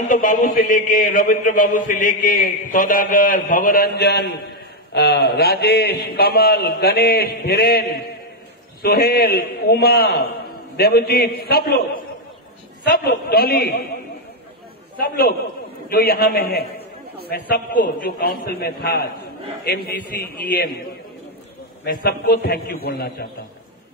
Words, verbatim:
तो बाबू से लेके रविंद्र बाबू से लेके सौदागर, भवरंजन, राजेश, कमल, गणेश, धीरेन, सोहेल, उमा, देवजीत, सब लोग सब लोग डॉली, सब लोग जो यहाँ में है, मैं सबको जो काउंसिल में था, एमडीसी, ईएम, मैं सबको थैंक यू बोलना चाहता हूँ।